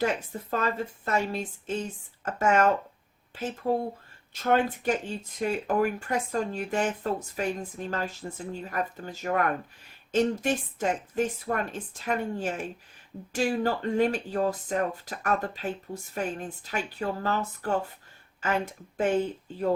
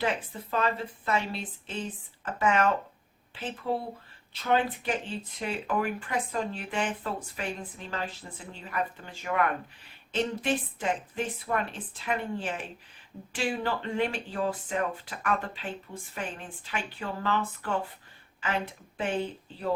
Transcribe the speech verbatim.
Decks, the Five of Thames, is about people trying to get you to, or impress on you, their thoughts, feelings and emotions, and you have them as your own. In this deck, this one is telling you, do not limit yourself to other people's feelings. Take your mask off and be your